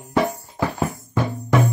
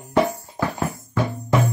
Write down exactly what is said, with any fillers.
(no speech)